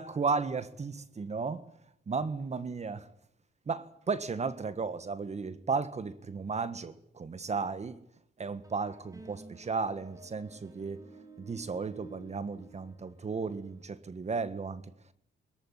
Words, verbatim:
quali artisti, no? Mamma mia! Ma poi c'è un'altra cosa, voglio dire, il palco del primo maggio, come sai, è un palco un po' speciale, nel senso che di solito parliamo di cantautori di un certo livello anche.